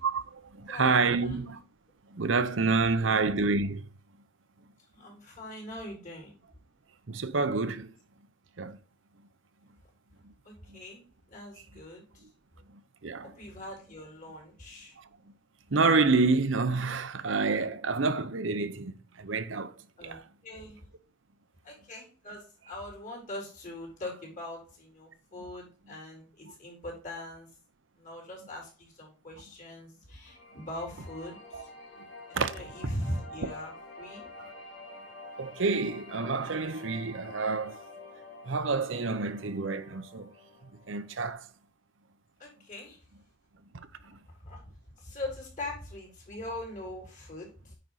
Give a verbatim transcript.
Hi, good afternoon. How are you doing? I'm fine. How are you doing? I'm super good. Yeah, Okay, that's good. yeah. Hope you've had your lunch. Not really, no. I I've not prepared anything. I went out. Yeah. Okay. Okay, because I would want us to talk about, you know, food and its importance. And I'll just ask you some questions about food. I don't know if you are free. Okay, I'm actually free. I have I have nothing on my table right now, so we can chat. Okay. So to start with, we all know food.